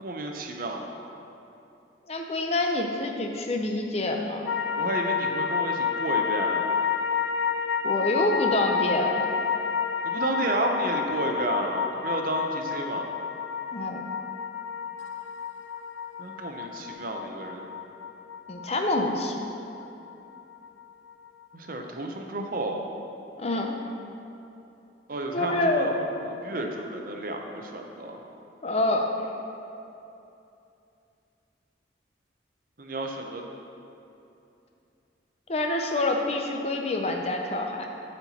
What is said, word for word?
莫名其妙。那不应该你自己去理解吗？我还以为你会跟我一起过一遍。我又不当爹。你不当爹啊？你也得过一遍啊，不是要当 N P C 吗？嗯。真莫名其妙的一个人。你才莫名其妙。我写了头胸之后。嗯。哦，有太阳和月之门的两个选择。呃。那你要选择？对啊，这说了必须规避玩家跳海。